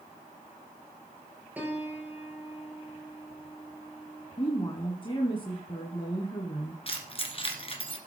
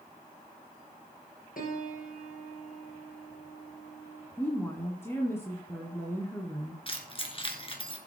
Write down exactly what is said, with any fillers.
Meanwhile, dear Missus Bird lay in her room.